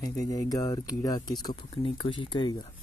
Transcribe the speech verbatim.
जाएगा और कीड़ा किसको पकड़ने की कोशिश करेगा।